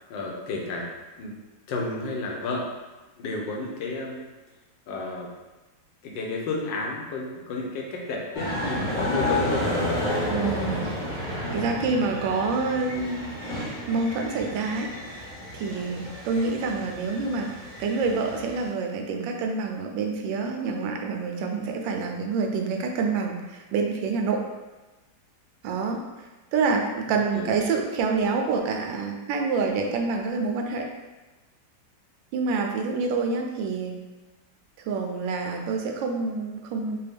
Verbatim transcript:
Ờ, kể cả, ừm, chồng hay là vợ đều có những cái, ơ, ờ, cái cái cái phương án, có có những cái cách giải quyết khi mà có mâu thuẫn không? Thực ra khi mà có mâu thuẫn xảy ra ấy, thì tôi nghĩ rằng là nếu như mà cái người vợ sẽ là người phải tìm cách cân bằng ở bên phía nhà ngoại và người chồng sẽ phải là cái người tìm cái cách cân bằng bên phía nhà nội. Đó, tức là cần cái sự khéo léo của cả hai người để cân bằng các cái mối quan hệ. Nhưng mà ví dụ như tôi nhá, thì thường là tôi sẽ không không